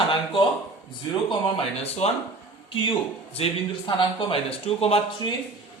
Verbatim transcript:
স্থানাঙ্ক zero, minus one, Q, J বিন্দুর স্থানাঙ্ক minus two, three,